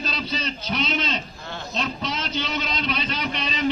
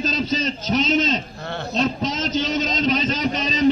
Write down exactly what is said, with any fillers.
तरफ से छियानवे और पांच लोग राज भाई साहब कह रहे हैं